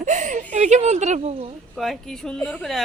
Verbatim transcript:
কি মন্ত্র পড়বো? কয় কি সুন্দর করে